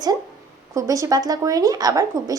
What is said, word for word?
খুব বেশি পাতলা করিনি, আবার খুব বেশি